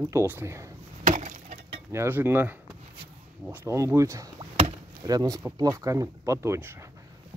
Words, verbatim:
толстый. Неожиданно, может, он будет рядом с поплавками потоньше.